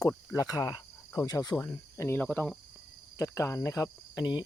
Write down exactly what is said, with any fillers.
กฎราคาของชาวสวนอันนี้เราก็ต้องจัดการนะครับอันนี้